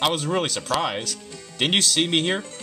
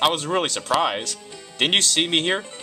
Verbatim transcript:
I was really surprised. Didn't you see me here?